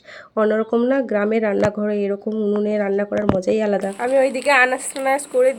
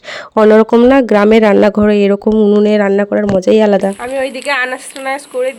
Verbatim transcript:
অন্যরকম না, গ্রামের রান্নাঘরে এরকম উনুনে রান্না করার মজাই আলাদা। আমি ওইদিকে আনাজ টানাজ করে